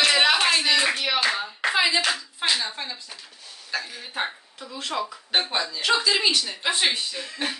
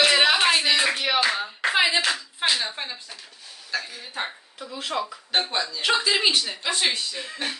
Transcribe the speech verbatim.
Fajne Yu-Gi-Oh! Fajne, fajna, fajna piosenka. Tak, tak. To był szok. Dokładnie. Szok termiczny. Oczywiście.